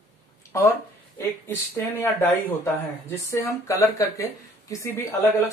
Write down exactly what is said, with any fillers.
और एक स्टेन या डाई होता है जिससे हम कलर करके किसी भी अलग अलग